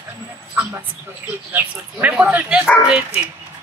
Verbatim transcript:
Am bas pa tout la sorti. Men kote te pou rete.